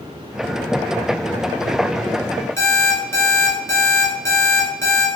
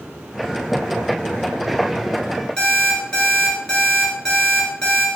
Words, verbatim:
(no speech)